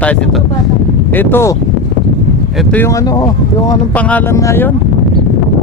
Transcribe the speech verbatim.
tayo dito. Ito. Ito yung ano, yung anong pangalan nga yun?